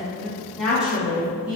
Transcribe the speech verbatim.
naturally,